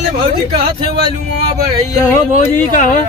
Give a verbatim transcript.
भौजी कहा थे वालू भैया भौजी कहा